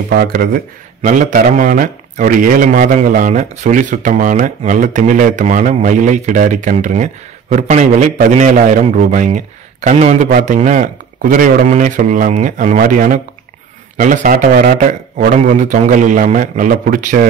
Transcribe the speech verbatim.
பார்க்கறது நல்ல தரமான ஒரு ஏழு மாதங்களான சுழி சுத்தமான நல்ல திமிலேத்தமான மயிலை கிடாரி கன்றுங்க. விற்பனை விலை பதினேழாயிரம் ரூபாய்ங்க. கண் வந்து பார்த்தீங்கன்னா குதிரை உடம்புனே சொல்லலாமுங்க. அந்த மாதிரியான நல்ல சாட்ட வாராட்ட உடம்பு வந்து தொங்கல் இல்லாமல் நல்லா பிடிச்ச